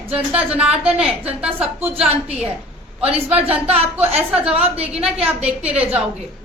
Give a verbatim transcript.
जनता जनार्दन है, जनता सब कुछ जानती है और इस बार जनता आपको ऐसा जवाब देगी ना कि आप देखते रह जाओगे।